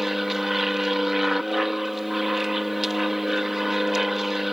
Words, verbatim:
(no speech)